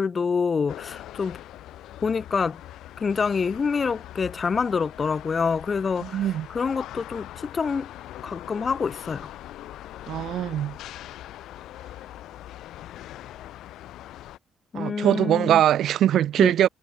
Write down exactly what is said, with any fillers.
도 좀 보니까 굉장히 흥미롭게 잘 만들었더라고요. 그래서 음. 그런 것도 좀 시청 가끔 하고 있어요. 아, 어, 저도 음, 뭔가 이런 걸 즐겨